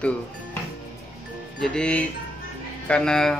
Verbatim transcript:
Tuh. Jadi karena